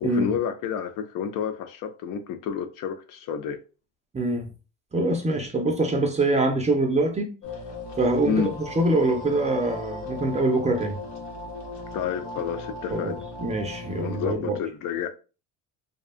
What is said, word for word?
وفي امم. نويبع كده على فكرة، وانت واقف على الشط ممكن تلقط شبكة السعودية. امم. خلاص ماشي. طب بص، عشان بس ايه عندي شغل دلوقتي، فهقوم كده في امم. الشغل، ولو كده ممكن نتقابل بكرة تاني. طيب خلاص اتفقنا. خلاص ماشي، يلا باي ونظبط باي. الرجاء.